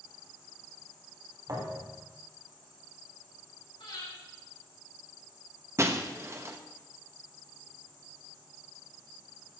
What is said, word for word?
(no speech)